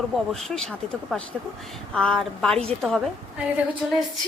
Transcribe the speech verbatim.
করবো অবশ্যই, সাথে থেকো, পাশে থেকো। আর বাড়ি যেতে হবে। আরে দেখো চলে এসেছি,